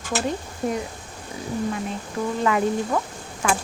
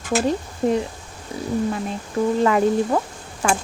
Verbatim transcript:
করে ফের মানে একটু লাড়ি নিব,